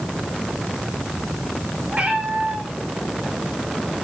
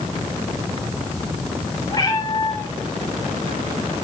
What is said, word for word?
(no speech)